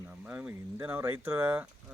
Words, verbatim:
ಇಂದೇ ನಾವು ರೈತರ